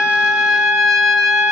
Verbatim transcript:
(no speech)